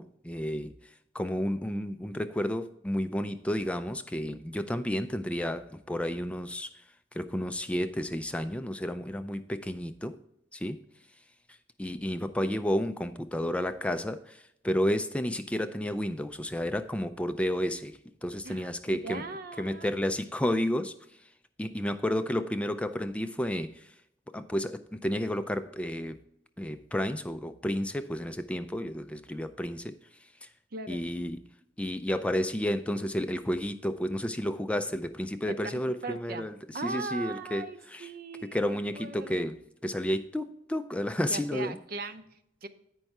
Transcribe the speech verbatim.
eh, como un, un- un recuerdo muy bonito, digamos, que yo también tendría por ahí unos, creo que unos siete, seis años, no sé, era, mu- era muy pequeñito, ¿sí? Y, y mi papá llevó un computador a la casa, pero este ni siquiera tenía Windows, o sea, era como por DOS, entonces tenías que, que, que Ya. meterle así códigos. Y, y me acuerdo que lo primero que aprendí fue, ah, pues tenía que colocar eh, eh, Prince o, o Prince, pues en ese tiempo yo le escribía Prince, Claro. y, y, y aparecía entonces el, el jueguito, pues no sé si lo jugaste, el de Príncipe de El Persia, Prince pero of el primero, Persia. el de- sí, sí, sí, el que, Ay, que, que sí, era un me muñequito acuerdo. que, que salía y tuk, tuk, Que así, ¿no? hacía clank.